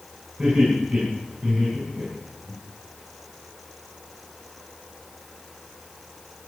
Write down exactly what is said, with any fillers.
(no speech)